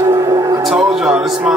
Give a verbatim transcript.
I told y'all, this is my